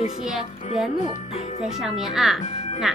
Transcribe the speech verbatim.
这些原木摆在上面啊。那